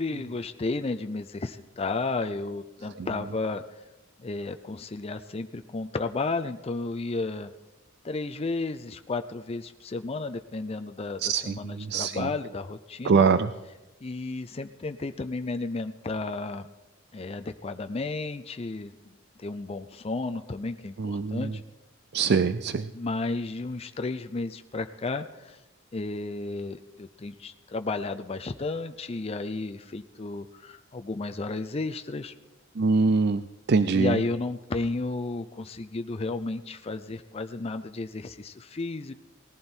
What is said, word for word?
sempre gostei, né, de me exercitar, eu Sim. tentava, eh, conciliar sempre com o trabalho, então eu ia três vezes, quatro vezes por semana, dependendo da da semana de Sim, sim. trabalho, da rotina, Claro. e sempre tentei também me alimentar, eh, adequadamente, ter um bom sono também, que é importante. Hum. Sei, sei. Mas de uns três meses para cá, eh, eu tenho ti trabalhado bastante e aí feito algumas horas extras, Hum, e aí entendi. eu não tenho conseguido realmente fazer quase nada de exercício físico.